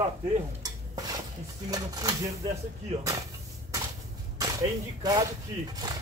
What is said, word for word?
aterro em cima do sujeiro dessa aqui, ó. É indicado que